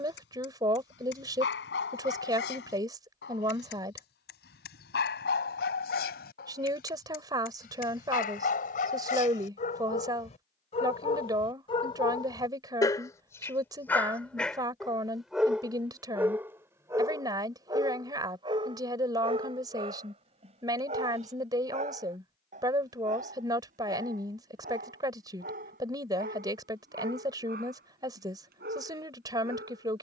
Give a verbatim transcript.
Smith drew forth a little ship which was carefully placed on one side. She knew just how fast to turn for others, so slowly for herself. Locking the door and drawing the heavy curtain, she would sit down in the far corner and begin to turn. Every night he rang her up, and they had a long conversation, many times in the day also. Brother dwarfs had not by any means expected gratitude, but neither had they expected any such rudeness as this, so soon determined to give Loki